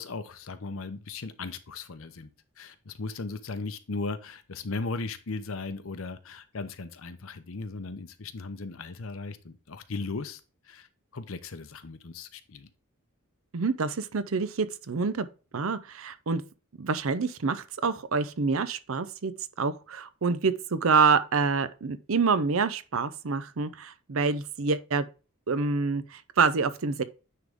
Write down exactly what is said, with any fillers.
auch, sagen wir mal, 'n bisschen anspruchsvoller sind. Es muss dann sozusagen nicht nur das Memory-Spiel sein oder ganz, ganz einfache Dinge, sondern inzwischen haben sie 'n Alter erreicht und auch die Lust, komplexere Sachen mit uns zu spielen. Mhm, das ist natürlich jetzt wunderbar und wahrscheinlich macht's auch euch mehr Spaß jetzt auch und wird sogar, äh, m immer mehr Spaß machen, weil sie ja, ähm, quasi auf dem